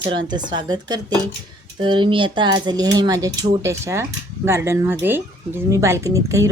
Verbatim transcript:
सर्वांचं स्वागत करते। तर मी आता आज आली आहे माझ्या छोट्याशा गार्डनमध्ये, म्हणजे मी बाल्कनीत काही